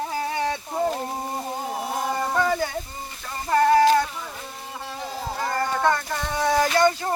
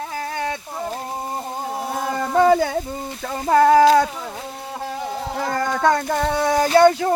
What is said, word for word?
马来不着马，看看要求。